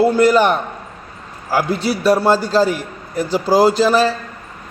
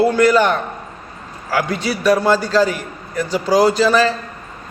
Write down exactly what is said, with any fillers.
उमेला अभिजित धर्माधिकारी यांचं प्रवचन आहे.